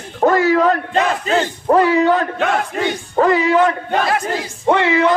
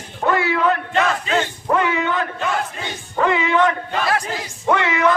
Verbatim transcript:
We want justice. We want justice. We want justice. We want